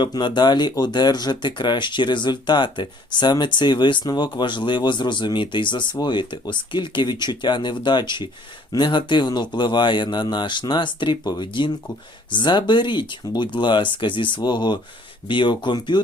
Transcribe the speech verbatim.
щоб надалі одержати кращі результати. Саме цей висновок важливо зрозуміти і засвоїти, оскільки відчуття невдачі негативно впливає на наш настрій, поведінку. Заберіть, будь ласка, зі свого біокомп'ютера